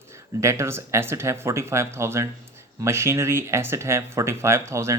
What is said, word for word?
debtors asset है forty five thousand, machinery asset है forty five thousand,